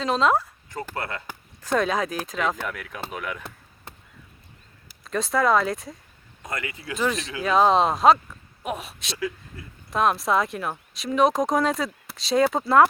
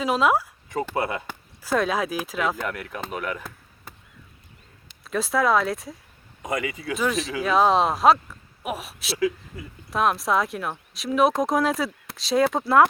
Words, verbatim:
ona? Çok para. Söyle hadi itiraf. elli Amerikan doları. Göster aleti. Aleti gösteriyorum. Dur ya hak. Oh. Tamam sakin ol. Şimdi o kokonatı şey yapıp ne yap?